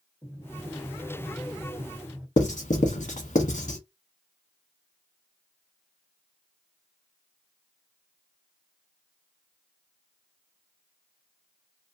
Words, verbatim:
(no speech)